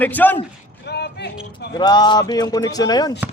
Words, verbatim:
Connection! Grabe! Grabe yung connection na yun.